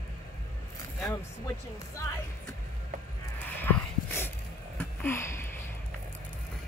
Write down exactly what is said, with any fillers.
Now I'm switching sides.